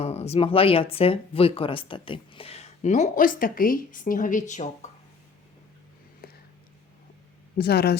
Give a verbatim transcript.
змогла я це використати. Ну, ось такий сніговичок. Зараз